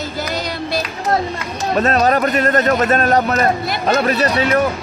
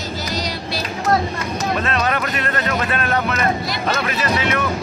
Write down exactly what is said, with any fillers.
બધાને વારાફરતી લેતા જાઓ, બધાને લાભ મળે. હાલો બ્રિજેશ લઈ લો.